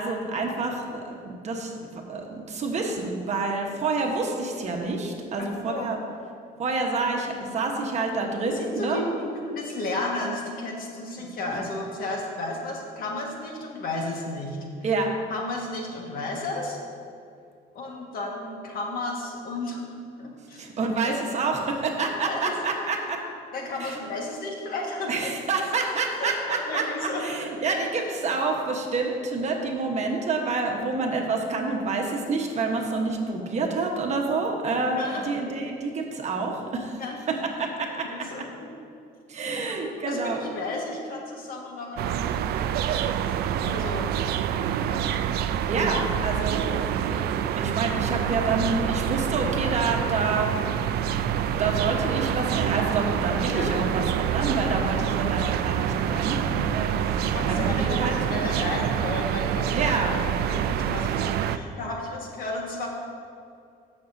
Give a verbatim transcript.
Also einfach das zu wissen, weil vorher wusste ich es ja nicht. Also vorher, vorher sah ich, saß ich halt da drin. Ne? Des Lernens, die kennst du sicher. Also zuerst weiß man es, kann man es nicht und weiß es nicht. Ja. Kann man es nicht und weiß es. Und dann kann man es und... Und weiß es auch. Dann kann man es, weiß es nicht vielleicht. Ja, die gibt es auch bestimmt, ne? Die Momente, weil, wo man etwas kann und weiß es nicht, weil man es noch nicht probiert hat oder so. Äh, die die, die gibt es auch. Ja. Genau. Also, ich weiß, ich kann zusammen aber ja, also ich meine, ich habe ja dann, ich wusste, okay, da, da, da sollte ich was, also da will ich irgendwas ändern, weil da wollte ich ja leider gar nicht rein. Also ich halt, ja. Da habe ich was gehört, und zwar